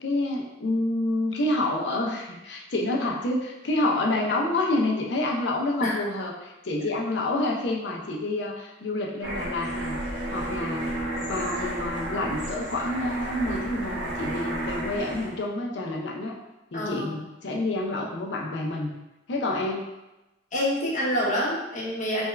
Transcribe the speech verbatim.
Cái, ừm, khí hậu ở chị nói thật chứ khí hậu ở đây nóng quá cho nên chị thấy ăn lẩu nó không phù hợp. Chị chỉ ăn lẩu, a, khi mà chị đi, ơ, du lịch lên Đà Lạt nè, hoặc là vào vùng, ờ, lạnh cỡ khoảng, ơ, tháng mười, tháng một mà chị về về quê ở miền Trung á, trời lạnh lạnh á, thì chị Ờ. sẽ đi ăn lẩu cùng với bạn bè mình. Thế còn em? Em thích ăn lẩu lắm, em mới ăn